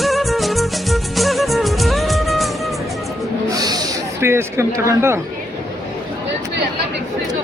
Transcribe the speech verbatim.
taste ಅಂತ ಕಂಡ